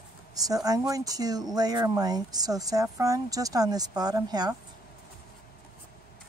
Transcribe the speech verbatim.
So I'm going to layer my So Saffron just on this bottom half.